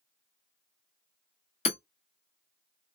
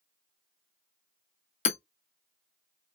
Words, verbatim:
(no speech)